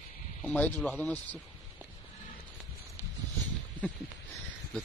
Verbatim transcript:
هم هيجروا لوحدهم يا يوسف.